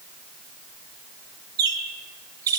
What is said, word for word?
(no speech)